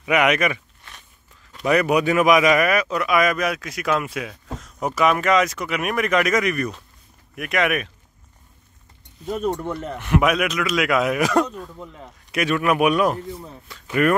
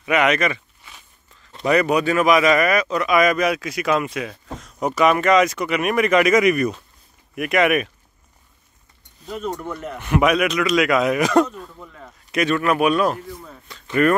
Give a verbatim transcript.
अरे हाय कर भाई, बहुत दिनों बाद आया है और आया भी आज किसी काम से है। और काम क्या, आज इसको करनी है मेरी गाड़ी का रिव्यू। ये क्या रे जो झूठ बोल रहा है भाई, लेट लुट लेके आए। झूठ बोल रहा है, क्या झूठ ना बोल लो रिव्यू में। रिव्यू